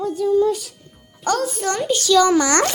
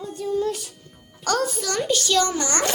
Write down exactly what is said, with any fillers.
Ucumuş. Olsun, bir şey olmaz.